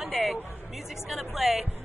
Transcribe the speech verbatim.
Monday, music's gonna play.